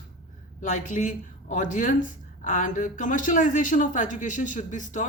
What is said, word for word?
likely audience, and uh, commercialization of education should be stopped.